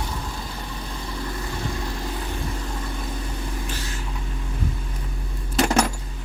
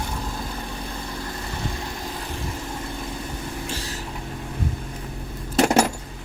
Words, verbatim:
(no speech)